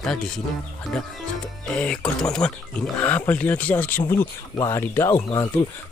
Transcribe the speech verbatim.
ternyata di sini ada satu ekor teman-teman. Ini apa dia lagi sembunyi? Wadidaw, mantul.